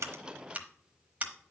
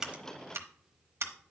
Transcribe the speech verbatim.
(no speech)